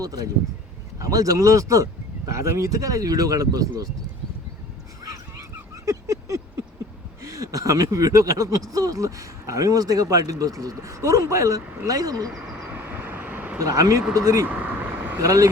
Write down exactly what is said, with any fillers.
होत राजू, आम्हाला जमलं असतं तर आज आम्ही इथं करायचं व्हिडिओ काढत बसलो असतो. आम्ही व्हिडिओ काढत नसतो बसलो, आम्ही मस्त एका पार्टीत बसलो असतो. करून पाहिलं नाही जमलं तर आम्ही कुठंतरी करायला